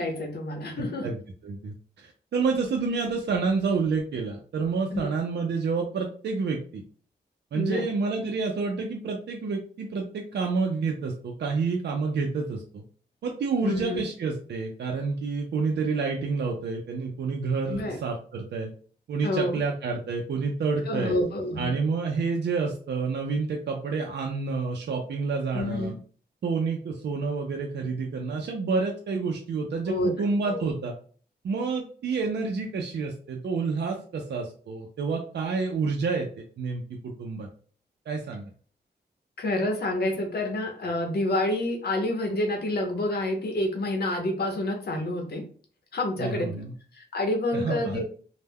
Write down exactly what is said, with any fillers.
द्यायचंय तुम्हाला. अगदीच, अगदीच. तर मग जसं तुम्ही आता सणांचा उल्लेख केला, तर मग हं, हं. सणांमध्ये जेव्हा प्रत्येक व्यक्ती, म्हणजे नाही. मला तरी असं वाटतं, की प्रत्येक व्यक्ती प्रत्येक कामं घेत असतो. काहीही कामं घेतच असतो. मग ती हं, ऊर्जा हं. कशी असते? कारण की कोणीतरी लाइटिंग लावतंय, त्यांनी कोणी घर बरं. साफ करतंय, कोणी हो. चकल्या काढतंय, कोणी हो, तळतंय हो, हो, हो. आणि मग हे जे असतं नवीन ते कपडे आणणं, शॉपिंगला हं, जाणं, हं. सोनी सोनं वगैरे खरेदी करणं, अशा बऱ्याच काही गोष्टी होतात, ज्या हो ना. कुटुंबात हो. होतात. मग ती एनर्जी कशी असते? तो उल्हास कसा असतो? तेव्हा काय ऊर्जा येते नेमकी कुटुंबात? काय सांगाल? खरं सांगायचं तर ना अ, दिवाळी आली म्हणजे ना ती लगबग आहे ती एक महिना आधीपासूनच चालू होते, हं, आमच्याकडे हं, तर. हं. आणि मग क्या अ, दिव बात है!